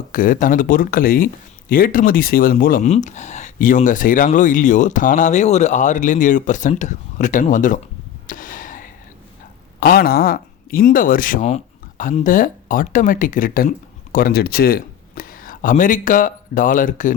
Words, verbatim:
தனது பொருட்களை ஏற்றுமதி செய்வதன் மூலம் இவங்க செய்கிறாங்களோ இல்லையோ தானாகவே ஒரு ஆறுலேருந்து ஏழு பர்சன்ட் ரிட்டர்ன் வந்துடும். ஆனால் இந்த வருஷம் அந்த ஆட்டோமேட்டிக் ரிட்டர்ன் குறைஞ்சிடுச்சு. அமெரிக்கா டாலருக்கு